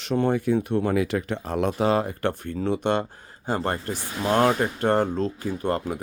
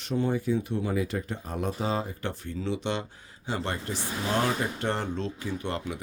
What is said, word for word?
সময় কিন্তু মানে এটা একটা আলাদা একটা ভিন্নতা, হ্যাঁ, বা একটা স্মার্ট একটা লুক কিন্তু আপনাদের